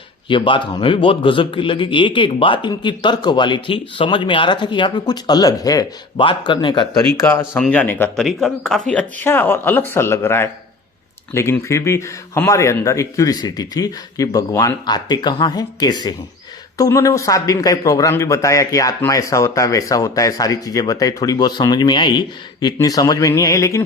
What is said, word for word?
ये बात हमें भी बहुत गजब की लगी कि एक एक बात इनकी तर्क वाली थी। समझ में आ रहा था कि यहाँ पे कुछ अलग है। बात करने का तरीका, समझाने का तरीका भी काफ़ी अच्छा और अलग सा लग रहा है। लेकिन फिर भी हमारे अंदर एक क्यूरियोसिटी थी कि भगवान आते कहाँ हैं, कैसे हैं। तो उन्होंने वो सात दिन का एक प्रोग्राम भी बताया कि आत्मा ऐसा होता है, वैसा होता है, सारी चीज़ें बताई। थोड़ी बहुत समझ में आई, इतनी समझ में नहीं आई, लेकिन